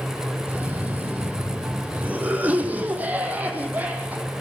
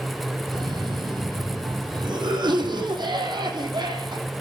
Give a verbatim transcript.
(no speech)